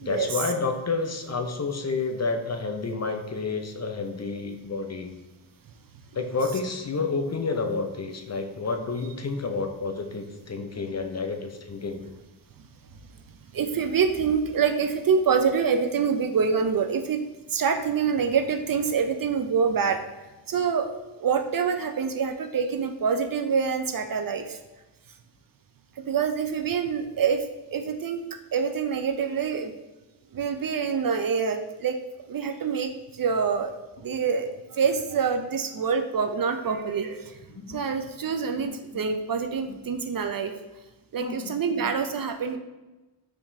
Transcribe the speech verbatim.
That's why Yes. doctors also say that a healthy mind creates a healthy body. Like, what is your opinion about this? Like, what do you think about positive thinking and negative thinking? If you be think like if you think positive, everything will be going on good. If you start thinking of negative things, everything will go bad. So whatever happens, we have to take in a positive way and start our life. Because if you be in if if you think everything negatively, we'll be in uh, a- like we have to make uh, the face uh, this world pop, not properly. So I'll choose only th- like positive things in our life. Like if something bad also happened